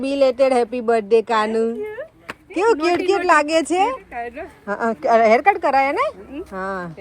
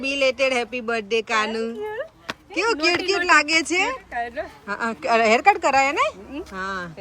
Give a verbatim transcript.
બિલેટેડ happy birthday Kanu. કેવું cute cute લાગે છે. હા હેર કટ કરાયા ને. હા